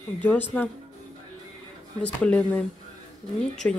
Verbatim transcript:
Десна воспаленные. Ничего не